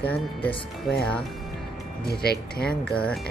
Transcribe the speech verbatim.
Then the square, the rectangle